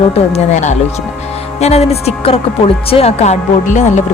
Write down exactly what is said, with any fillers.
ോട്ട് ഞാൻ ഞാൻ ആലോചിക്കുന്നത്. ഞാനതിൻ്റെ സ്റ്റിക്കറൊക്കെ പൊളിച്ച് ആ കാർഡ്ബോർഡിൽ നല്ല